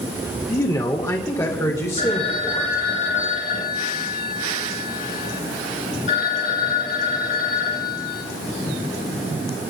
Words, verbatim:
You know, I think I've heard you sing before.